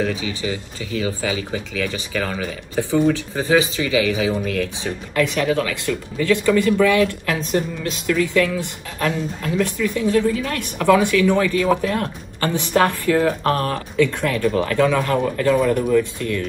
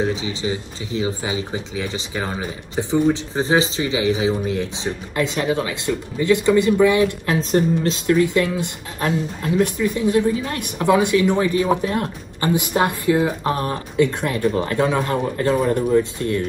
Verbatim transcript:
ability to, to heal fairly quickly. I just get on with it. The food, for the first three days, I only ate soup. I said I don't like soup. They just got me some bread and some mystery things, and, and the mystery things are really nice. I've honestly no idea what they are. And the staff here are incredible. I don't know how, I don't know what other words to use.